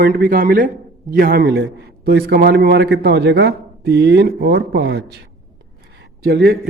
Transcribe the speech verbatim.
Point भी कहाँ मिले, यहाँ मिले, तो इसका मान भी हमारा कितना हो जाएगा, तीन और पाँच। चलिए